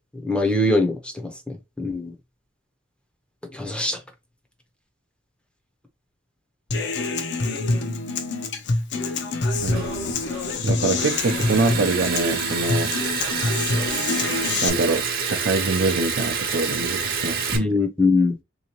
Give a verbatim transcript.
まあ言うようにもしてますね。うん。かざした。だから結構このあたりがね、その、なんだろう、社会人レベルみたいなところで見るんですね。うんうん